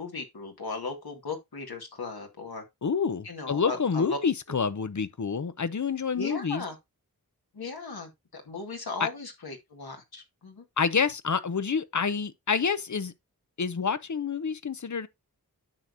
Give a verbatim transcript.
movie group or a local book readers club or, Ooh, you a know, a local a lo movies club would be cool. I do enjoy movies. Yeah, yeah, the movies are I always great to watch. Mhm. I guess, uh, would you I I guess is is watching movies considered